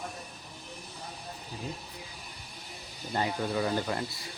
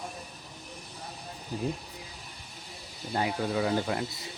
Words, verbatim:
ఇది వినాయకుడు చూడండి ఫ్రెండ్స్.